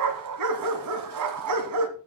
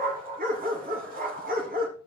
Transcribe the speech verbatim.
(no speech)